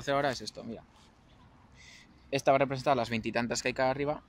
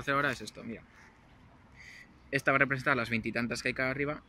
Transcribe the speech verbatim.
hacer ahora es esto, mira. Esta va a representar las veintitantas que hay acá arriba